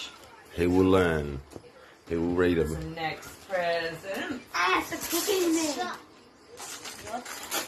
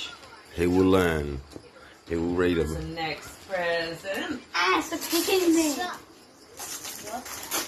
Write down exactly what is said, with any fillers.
Haywood Land. Haywood Raider. Next present. Ah, it's a cooking thing.